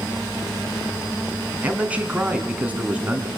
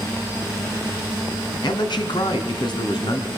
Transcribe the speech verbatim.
How much she cried because there was none.